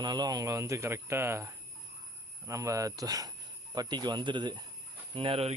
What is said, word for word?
ஆனாலும் அவங்க வந்து கரெக்டாக நம்ம பட்டிக்கு வந்துடுது இந்நேரம் வரைக்கும்.